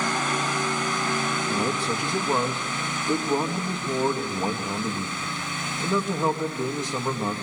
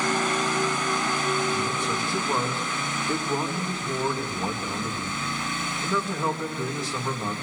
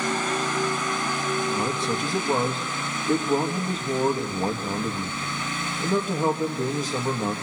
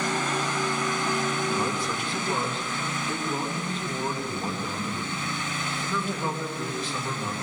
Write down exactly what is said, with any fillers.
But such as it was, it brought him his hoard of one pound a week, enough to help him during the summer months